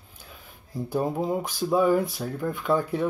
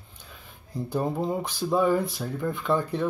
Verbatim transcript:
Então vamos oxidar antes, aí vai ficar aquele